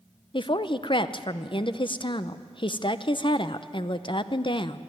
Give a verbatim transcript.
Before he crept from the end of his tunnel, he stuck his head out and looked up and down.